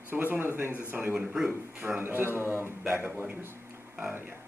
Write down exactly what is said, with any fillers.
So what's one of the things that Sony wouldn't approve to run on their system? Um, backup launchers. Uh, yeah.